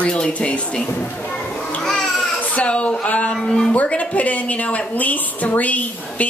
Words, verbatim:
Really tasty. So um, we're going to put in, you know, at least three big